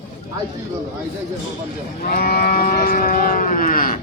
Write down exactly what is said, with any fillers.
I তুই বলো আইটা যে বলতে